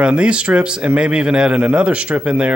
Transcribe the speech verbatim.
on these strips and maybe even add in another strip in there